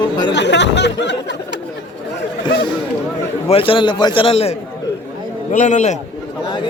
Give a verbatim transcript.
বল চালালে বল চালালে নলে নলে